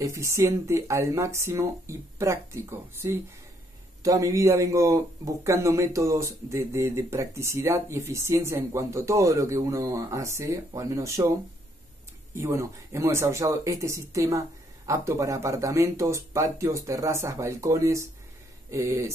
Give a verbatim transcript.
eficiente al máximo y práctico, ¿sí? Toda mi vida vengo buscando métodos de, de, de practicidad y eficiencia en cuanto a todo lo que uno hace, o al menos yo. Y bueno, hemos desarrollado este sistema apto para apartamentos, patios, terrazas, balcones, eh,